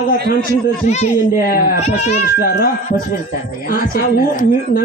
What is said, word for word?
Concentration చేయండి. పసిగలుస్తారా? పసిగలుస్తారా?